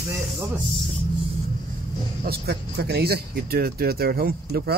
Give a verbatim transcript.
Mate, love it. That's quick, quick and easy. You do, do it there at home, no problem.